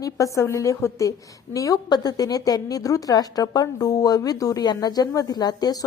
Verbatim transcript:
पसरवलेले होते. नियोग पद्धतीने त्यांनी धृतराष्ट्र, पंडू व विदुर यांना जन्म दिला. ते